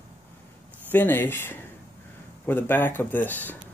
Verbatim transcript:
finish for the back of this